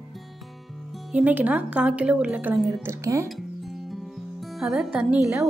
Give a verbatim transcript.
இன்றைக்கி நான் கால் கிலோ உருளைக்கிழங்கு எடுத்திருக்கேன். அதை தண்ணியில்